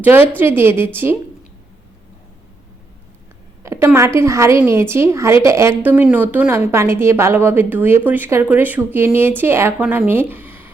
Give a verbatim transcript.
জয়ত্রী দিয়ে দিচ্ছি। একটা মাটির হাঁড়ি নিয়েছি, হাঁড়িটা একদমই নতুন, আমি পানি দিয়ে ভালোভাবে ধুয়ে পরিষ্কার করে শুকিয়ে নিয়েছি। এখন আমি